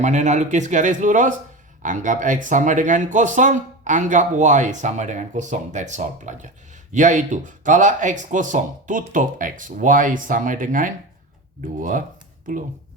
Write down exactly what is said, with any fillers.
Mana nak lukis garis lurus? Anggap X sama dengan kosong, anggap Y sama dengan kosong. That's all, pelajar. Yaitu, kalau X kosong, tutup X. Y sama dengan dua puluh.